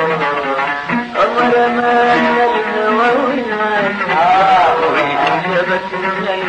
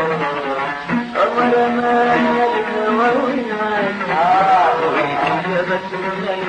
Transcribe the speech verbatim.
أمر ما الهوى والناس عاوي جبت الليل